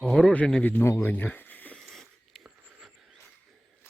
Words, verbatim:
огорожене відновлення.